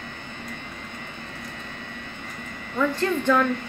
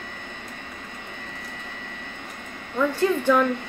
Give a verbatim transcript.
Once you've done